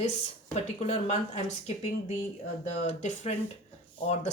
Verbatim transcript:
This particular month I'm skipping the uh, the different or the